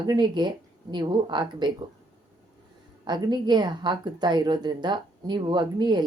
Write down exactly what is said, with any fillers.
ಅಗ್ನಿಗೆ ನೀವು ಹಾಕಬೇಕು. ಅಗ್ನಿಗೆ ಹಾಕುತ್ತಾ ಇರೋದ್ರಿಂದ ನೀವು ಅಗ್ನಿಯಲ್ಲಿ